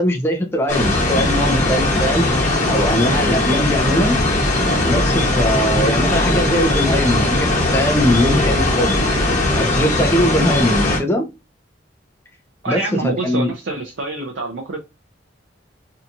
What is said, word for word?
مش زي في الترايل، الترايل هو مختلف شوية او انواع الافلام بيعملها، بس يعني مثلا حاجه زي اوبنهايمر فاهم لون تاني خالص، شفت اكيد اوبنهايمر مش كده؟ اه يا بس عم، هو بص، هو فكان نفس الستايل بتاع المخرج.